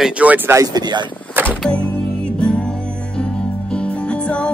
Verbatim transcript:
Enjoy today's video.